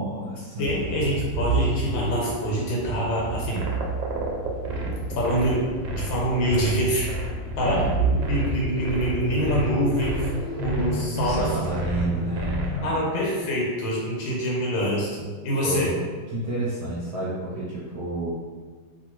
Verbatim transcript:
Porque a gente pode nós hoje tentar, assim, falando de forma humilde, que estava em uma nuvem, o sol. Ah, perfeito, hoje não tinha dia melhor. E você? Que interessante, sabe? Porque, tipo,